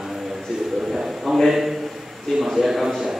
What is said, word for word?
呃这个得票。当然，这嘛是要感谢